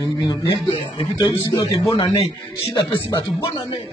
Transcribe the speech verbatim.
Et puis tu as aussi donc bonne année. Si tu as fait si bonne année.